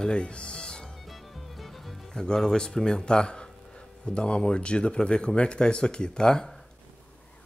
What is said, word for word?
Olha isso. Agora eu vou experimentar, vou dar uma mordida para ver como é que tá isso aqui, tá?